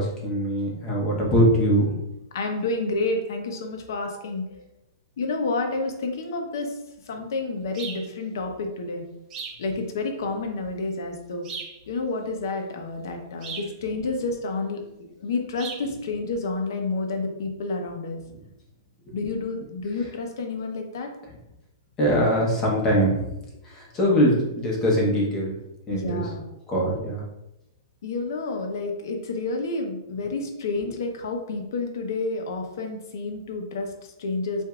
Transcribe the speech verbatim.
Asking me, uh, what about you? I'm doing great. Thank you so much for asking. You know what? I was thinking of this something very different topic today. Like it's very common nowadays, as though you know what is that? Uh, that uh, the strangers just on we trust the strangers online more than the people around us. Do you do? Do you trust anyone like that? Yeah, sometime. So we'll discuss in detail in this Yeah. call. Yeah. You know, like it's really very strange, like how people today often seem to trust strangers